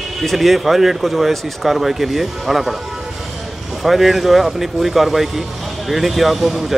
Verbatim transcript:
इसलिए fire brigade को जो है इस कार्रवाई के लिए आना पड़ा। फायर ब्रिगेड ने जो है अपनी पूरी कार्रवाई की, बिल्डिंग की आग को भी बुझाया।